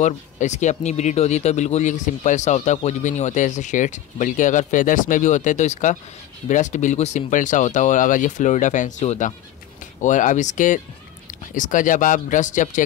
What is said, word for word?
और इसकी अपनी ब्रीड होती है तो बिल्कुल ये सिंपल सा होता है, कुछ भी नहीं होता है ऐसे शेड्स, बल्कि अगर फेदर्स में भी होते हैं तो इसका ब्रस्ट बिल्कुल सिंपल सा होता है और अगर ये फ्लोरिडा फैंसी होता। और अब इसके इसका जब आप ब्रस्ट जब चेक